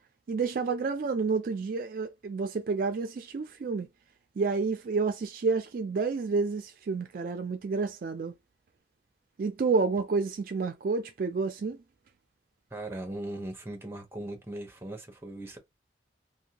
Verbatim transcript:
e deixava gravando. No outro dia eu- você pegava e assistia o filme. E aí eu assisti acho que dez vezes esse filme, cara. Era muito engraçado, ó. E tu, alguma coisa assim te marcou, te pegou assim? Cara, um, um filme que marcou muito minha infância foi o Isso,